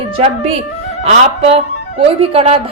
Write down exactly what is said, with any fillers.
जब भी आप कोई भी कड़ा